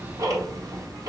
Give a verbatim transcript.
(no speech)